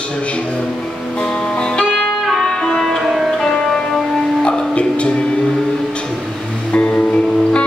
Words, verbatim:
I'm addicted to you.